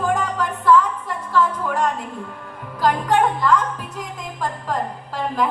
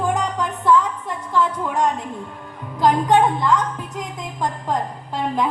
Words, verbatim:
घोड़ा पर सात सच का झोड़ा नहीं, कणकण लाख बिछे थे पथ पर पर